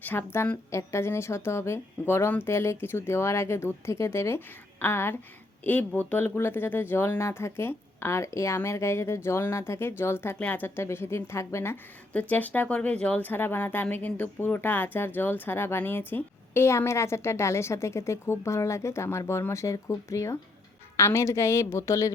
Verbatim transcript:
সাবধান একটা জিনিস হতে হবে, গরম তেলে কিছু দেওয়ার আগে দূর থেকে দেবে। আর এই বোতলগুলোতে যাতে জল না থাকে, আর এই আমের গায়ে যাতে জল না থাকে, জল থাকলে আচারটা বেশি দিন থাকবে না। তো চেষ্টা করবে জল ছাড়া বানাতে। আমি কিন্তু পুরোটা আচার জল ছাড়া বানিয়েছি। এই আমের আচারটা ডালের সাথে খেতে খুব ভালো লাগে, তো আমার বরমশাইয়ের খুব প্রিয়। আমের গায়ে বোতলের